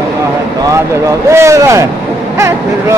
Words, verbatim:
कहाँ पे